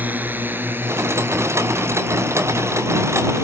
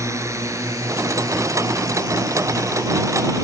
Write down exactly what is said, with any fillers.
(no speech)